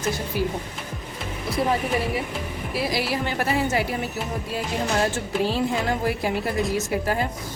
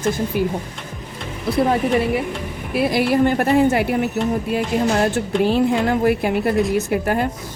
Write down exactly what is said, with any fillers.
Session feel हो। उसके बाद क्या करेंगे कि ये हमें पता है एंजाइटी हमें क्यों होती है कि हमारा जो ब्रेन है ना वो एक केमिकल रिलीज़ करता है